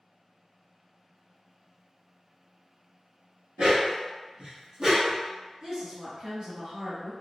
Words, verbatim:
This is what comes of a hard